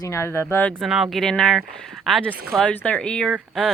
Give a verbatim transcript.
you know, the bugs and all get in there. I just close their ear. Uh,